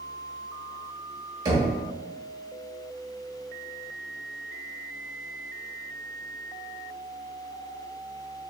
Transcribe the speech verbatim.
(no speech)